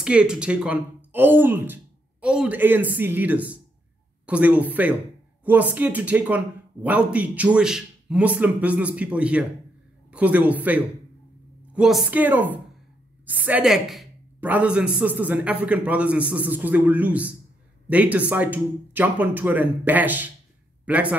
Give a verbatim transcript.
scared to take on old, old A N C leaders because they will fail, who are scared to take on wealthy Jewish Muslim business people here because they will fail, who are scared of S A D C brothers and sisters and African brothers and sisters because they will lose. They decide to jump on Twitter and bash Black